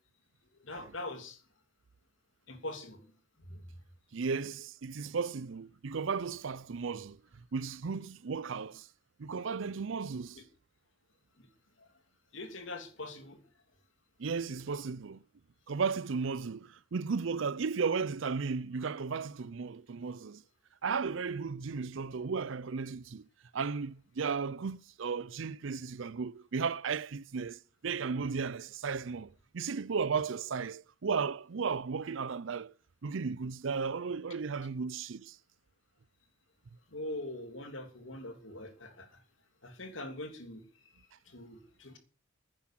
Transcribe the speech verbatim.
That that was impossible. Yes, it is possible. You convert those fats to muscle. With good workouts, you convert them to muscles. Do you think that's possible? Yes, it's possible. Convert it to muscle. With good workout, if you're well determined, you can convert it to mu- to muscles. I have a very good gym instructor who I can connect you to, and there are good uh, gym places you can go. We have iFitness where you can go there and exercise more. You see people about your size who are who are working out and that looking in good, that are already, already having good shapes. Oh, wonderful, wonderful. I, I, I I think I'm going to to to